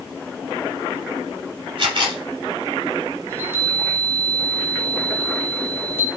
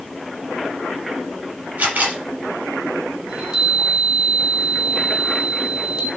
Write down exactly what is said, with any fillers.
(no speech)